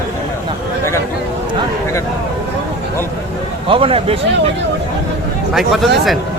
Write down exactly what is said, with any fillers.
হবে না বেশি ভাই, কত দিচ্ছেন?